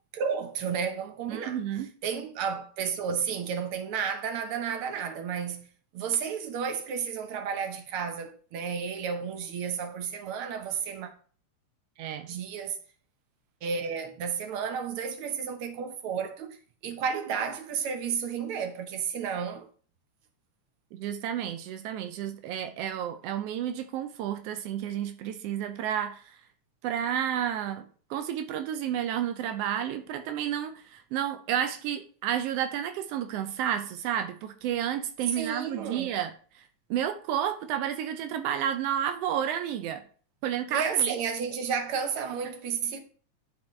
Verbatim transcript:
para o outro, né, vamos combinar. Uhum. Tem a pessoa, sim, que não tem nada, nada, nada, nada, mas vocês dois precisam trabalhar de casa, né, ele alguns dias só por semana, você mais É. dias é, da semana, os dois precisam ter conforto e qualidade para o serviço render, porque senão Justamente, justamente. Jus- É, é, o, é o mínimo de conforto assim que a gente precisa para para conseguir produzir melhor no trabalho e para também não não, eu acho que ajuda até na questão do cansaço, sabe? Porque antes terminava o sim, dia, meu corpo tá parecendo que eu tinha trabalhado na lavoura, amiga, colhendo e café. assim, a gente já cansa muito